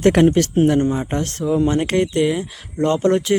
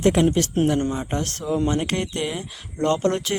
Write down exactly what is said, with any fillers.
అయితే కనిపిస్తుంది అనమాట. సో మనకైతే లోపల వచ్చే